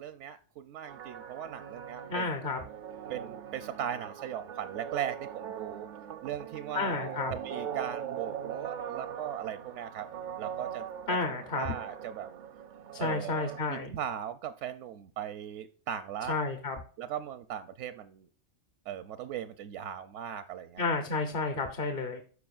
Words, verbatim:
เรื่องนี้คุ้นมากจริงๆเพราะว่าหนังเรื่องนี้อ่าครับเป็นเป็นสไตล์หนังสยองขวัญแรกๆที่ผมดูเรื่องที่ว่าจะมีการโบกรถแล้วก็อะไรพวกนี้ครับแล้วก็จะอ่าครับจะแบบใช่ใช่ใช่สาวกับแฟนหนุ่มไปต่างรัฐใช่ครับแล้วก็เมืองต่างประเทศมันเอ่อมอเตอร์เวย์มันจะยาวมากอะไรเงี้ยอ่าใช่ใช่ครับใช่เลย